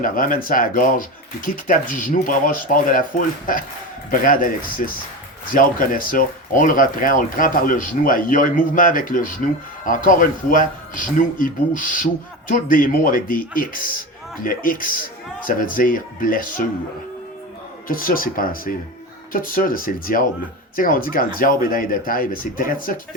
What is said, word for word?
Avant, mène ça à la gorge. Puis qui qui tape du genou pour avoir le support de la foule? Brad Alexis. Diable connaît ça. On le reprend, on le prend par le genou. Aïe aïe, mouvement avec le genou. Encore une fois, genou, hibou, chou. Tous des mots avec des X. Puis le X, ça veut dire blessure. Tout ça, c'est pensé. Là. Tout ça, c'est le diable. Tu sais, quand on dit quand le diable est dans les détails, c'est direct ça qui fait.